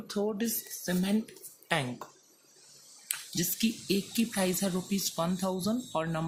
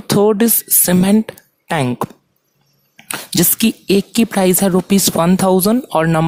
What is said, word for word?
third is cement tank, जिसकी एक की प्राइस है रुपीज़ वन थाउजेंड और नंबर